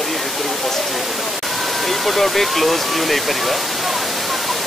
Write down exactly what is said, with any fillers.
भितर को पसी एपटू गोटे क्लोज व्यू नहीं पारिबा